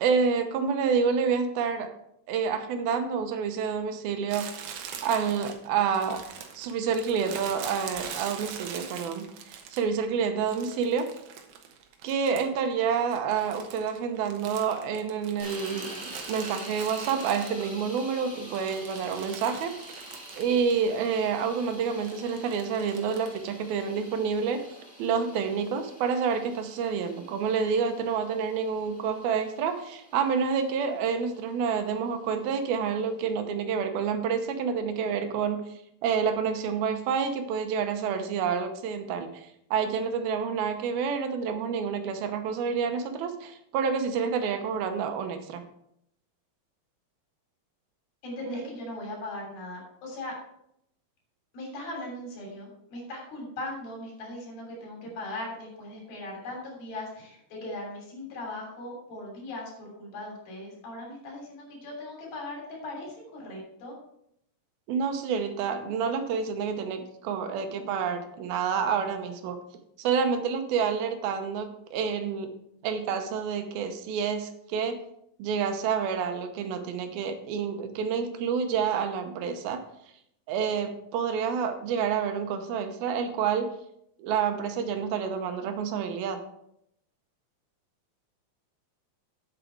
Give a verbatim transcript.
Eh, como le digo, le voy a estar eh, agendando un servicio de domicilio al a, servicio al cliente a, a domicilio, perdón. Servicio al cliente a domicilio que estaría uh, usted agendando en, en el mensaje de WhatsApp a este mismo número. Usted puede mandar un mensaje y eh, automáticamente se le estaría saliendo la fecha que tienen disponible los técnicos para saber qué está sucediendo. Como les digo, este no va a tener ningún costo extra, a menos de que eh, nosotros nos demos cuenta de que es algo que no tiene que ver con la empresa, que no tiene que ver con eh, la conexión Wi-Fi, que puede llegar a saber si da algo accidental. Ahí ya no tendríamos nada que ver, no tendríamos ninguna clase de responsabilidad nosotros, por lo que sí se le estaría cobrando un extra. ¿Entendés que yo no voy a pagar nada? O sea, ¿me estás hablando en serio? ¿Me estás culpando? ¿Me estás diciendo que tengo que pagar después de esperar tantos días, de quedarme sin trabajo por días por culpa de ustedes? Ahora me estás diciendo que yo tengo que pagar. ¿Te parece correcto? No, señorita, no le estoy diciendo que tiene que, co- eh, que pagar nada ahora mismo. Solamente le estoy alertando en el caso de que si es que llegase a haber algo que no tiene que, in- que no incluya a la empresa, eh, podría llegar a haber un costo extra, el cual la empresa ya no estaría tomando responsabilidad.